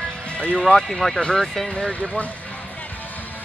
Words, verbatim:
Are you rocking like a hurricane there, Gibbon?